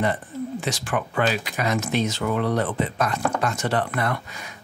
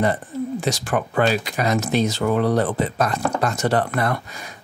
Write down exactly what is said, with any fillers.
that this prop broke and these are all a little bit bat battered up now.